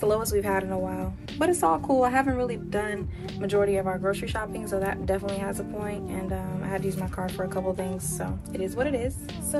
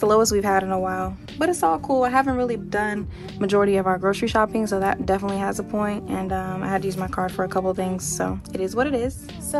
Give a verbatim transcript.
the lowest we've had in a while, but it's all cool. I haven't really done majority of our grocery shopping, so that definitely has a point, and um, I had to use my card for a couple things, so it is what it is. So